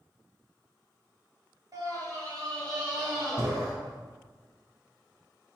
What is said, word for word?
(no speech)